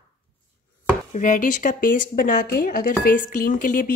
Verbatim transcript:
reddish का paste बना के अगर फेस क्लीन के लिए भी